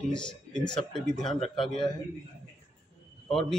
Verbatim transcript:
Please इन सब पे भी ध्यान रखा गया है। और भी